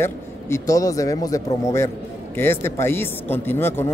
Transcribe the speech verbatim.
y todos debemos de promover que este país continúe con un